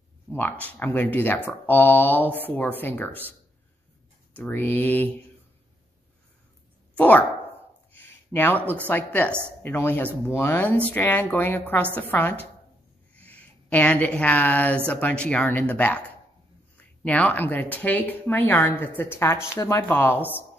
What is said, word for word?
Watch, I'm going to do that for all four fingers. Three, four. Now it looks like this. It only has one strand going across the front, and it has a bunch of yarn in the back. Now I'm going to take my yarn that's attached to my balls,